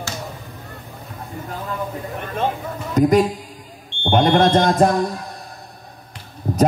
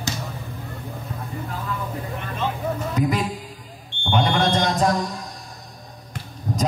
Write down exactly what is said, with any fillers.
Bibit kembali berajang-ajang.